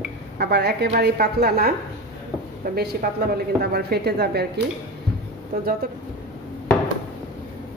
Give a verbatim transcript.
আবার একেবারেই পাতলা না, তো বেশি পাতলা হলে কিন্তু আবার ফেটে যাবে আর কি। তো যত